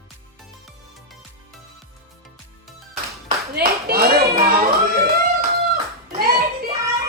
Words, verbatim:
ready ready